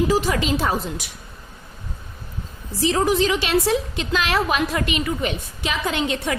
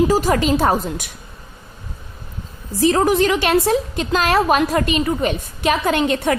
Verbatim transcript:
into thirteen thousand, zero to zero cancel, कितना आया one thirty into twelve, क्या करेंगे थर्टी